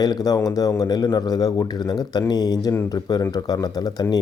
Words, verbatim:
வயலுக்கு தான் அவங்க வந்து அவங்க நெல் நடுறதுக்காக ஓட்டியிருந்தாங்க. தண்ணி இன்ஜின் ரிப்பேர்ன்ற காரணத்தால் தண்ணி